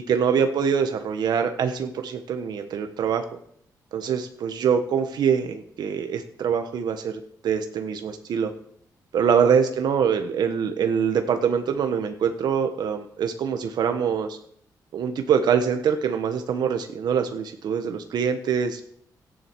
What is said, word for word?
que no había podido desarrollar al cien por ciento en mi anterior trabajo. Entonces, pues yo confié en que este trabajo iba a ser de este mismo estilo. Pero la verdad es que no, el, el, el departamento en donde me encuentro uh, es como si fuéramos un tipo de call center que nomás estamos recibiendo las solicitudes de los clientes